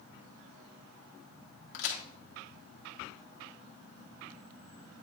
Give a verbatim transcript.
(no speech)